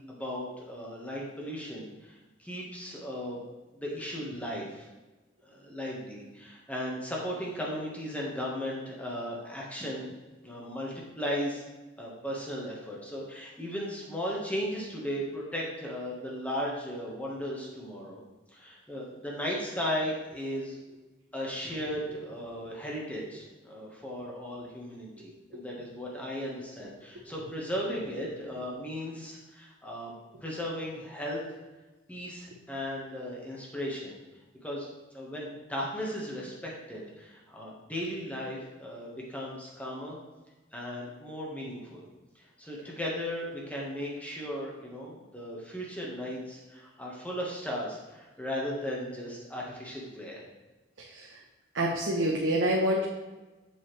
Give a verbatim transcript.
about uh, light pollution keeps uh, the issue live, uh, lively, and supporting communities and government uh, action uh, multiplies uh, personal effort. So even small changes today protect uh, the large uh, wonders tomorrow. Uh, the night sky is a shared uh, heritage uh, for all humanity. That is what I understand. So preserving it uh, means uh, preserving health, peace, and uh, inspiration. Because uh, when darkness is respected, uh, daily life uh, becomes calmer and more meaningful. So together we can make sure you know the future nights are full of stars rather than just artificial glare. Absolutely. And I want